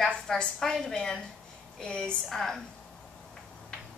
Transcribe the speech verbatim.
Half of our supply and demand is um,